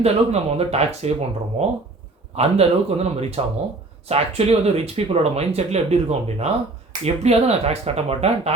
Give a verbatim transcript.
இந்த அளவுக்கு நம்ம வந்து டேக்ஸ் சேவ் பண்ணுறோமோ அந்த அளவுக்கு வந்து நம்ம ரீச் ஆகும். ஸோ ஆக்சுவலி வந்து ரிச் பீப்புளோட மைண்ட் செட்டில் எப்படி இருக்கும் அப்படின்னா, எப்படியாவது நான் டேக்ஸ் கட்ட மாட்டேன்,